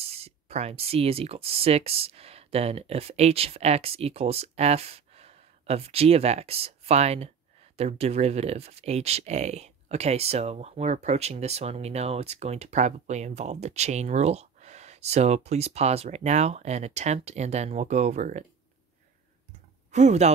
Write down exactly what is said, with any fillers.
x prime c is equal to six, then if h of x equals f of g of x, find the derivative of H A. Okay, so when we're approaching this one, we know it's going to probably involve the chain rule. So please pause right now and attempt, and then we'll go over it. Whew, that